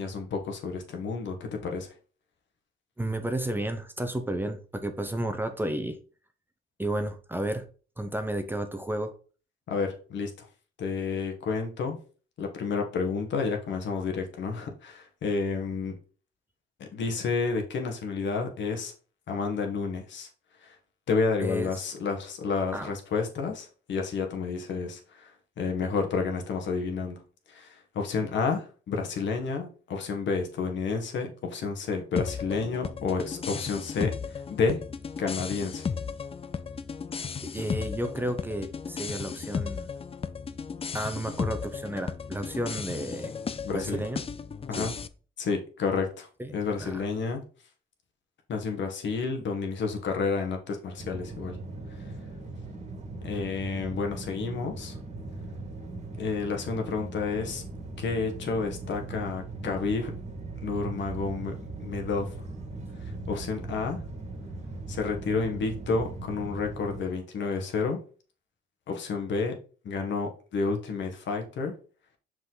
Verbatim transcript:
un poco sobre este mundo. ¿Qué te parece? Me parece bien, está súper bien, para que pasemos rato y, y bueno, a ver, contame de qué va tu juego. A ver, listo. Te cuento la primera pregunta, ya comenzamos directo, ¿no? Em, Dice, ¿de qué nacionalidad es Amanda Nunes? Te voy a dar igual Es, las, las, las ah, respuestas y así ya tú me dices eh, mejor para que no estemos adivinando. Opción A, brasileña. Opción B, estadounidense. Opción C, brasileño. O es opción C, D, canadiense. eh, yo creo que sería la opción, ah, no me acuerdo qué opción era, la opción de Brasile- brasileño. Ajá. Sí, correcto. Sí. Es Ah, brasileña. Nació en Brasil, donde inició su carrera en artes marciales igual. Eh, bueno, seguimos. Eh, la segunda pregunta es, ¿qué hecho destaca Khabib Nurmagomedov? Opción A, se retiró invicto con un récord de veintinueve cero. Opción B, ganó The Ultimate Fighter.